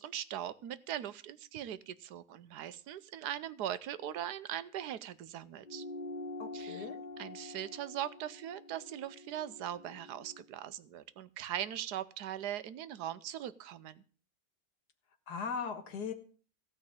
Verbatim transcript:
und Staub mit der Luft ins Gerät gezogen und meistens in einem Beutel oder in einen Behälter gesammelt. Okay. Ein Filter sorgt dafür, dass die Luft wieder sauber herausgeblasen wird und keine Staubteile in den Raum zurückkommen. Ah, okay.